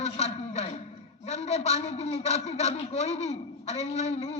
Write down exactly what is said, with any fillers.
व्यवस्था की जाए। गंदे पानी की निकासी का भी कोई भी अरेंजमेंट नहीं